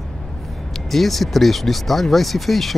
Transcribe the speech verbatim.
esse trecho do estádio vai se fechando.